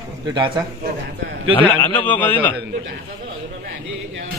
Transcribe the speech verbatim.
त्यो ढाँचा त्यो चाहिँ हामीलाई